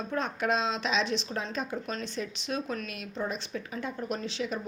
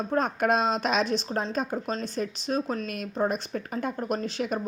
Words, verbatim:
అప్పుడు అక్కడ తయారు చేసుకోవడానికి అక్కడ కొన్ని సెట్స్ కొన్ని ప్రొడక్ట్స్ పెట్టు అంటే అక్కడ కొన్ని శేఖర్